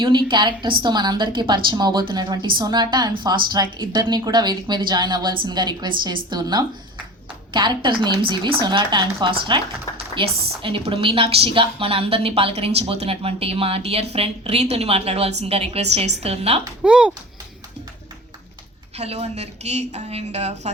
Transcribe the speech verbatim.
Unique క్యారెక్టర్స్తో మనందరికీ పరిచయం అవబోతున్నటువంటి Sonata and fast track ఇద్దరిని కూడా వేదిక మీద జాయిన్ అవ్వాల్సిందిగా రిక్వెస్ట్ చేస్తూ ఉన్నాం. క్యారెక్టర్స్ నేమ్స్ ఇవి, Sonata and fast track. Yes, and ఇప్పుడు మీనాక్షిగా మన అందరినీ పలకరించబోతున్నటువంటి మా డియర్ ఫ్రెండ్ రీతుని మాట్లాడవలసిందిగా రిక్వెస్ట్ చేస్తూ ఉన్నాం. హలో అందరికీ. అండ్